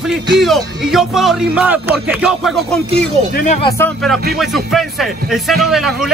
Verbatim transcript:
afligido y yo puedo rimar porque yo juego contigo. Tienes razón, pero activo el suspense, el cero de la ruleta.